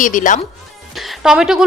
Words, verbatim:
দিয়ে দিলাম। টমেটোগুলো